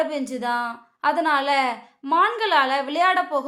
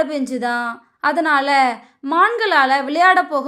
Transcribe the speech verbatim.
பெஞ்சுதான். அதனால் மான்களால் விளையாட போக